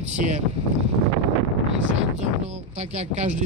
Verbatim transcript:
się i rządzą, no tak jak każdy